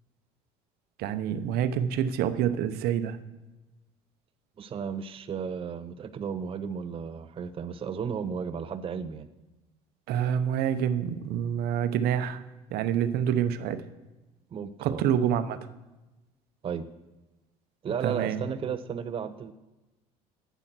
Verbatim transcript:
يعني مهاجم تشيلسي ابيض ازاي ده؟ بص انا مش آه، متاكد هو مهاجم ولا حاجه تانية، بس اظن هو مهاجم على حد علمي يعني. آه مهاجم. م- جناح. يعني الاتنين دول يمشوا عادي. ممكن خط اه. الهجوم عامة. ايوه. لا لا لا، استنى تمام. كده استنى كده عدل.